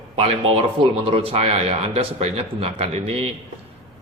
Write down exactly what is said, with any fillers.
paling powerful menurut saya ya. Anda sebaiknya gunakan ini